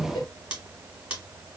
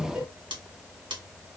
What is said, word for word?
(no speech)